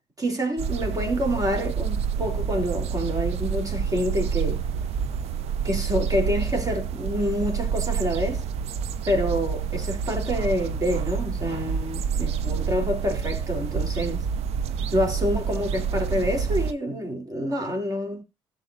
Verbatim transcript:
Quizás me puede incomodar un poco cuando, cuando hay mucha gente que, que, so- que tienes que hacer muchas cosas a la vez, pero eso es parte de, de, ¿no? O sea, es un trabajo perfecto, entonces lo asumo como que es parte de eso y mm, no, no.